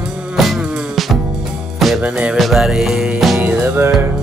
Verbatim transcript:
Giving everybody the bird.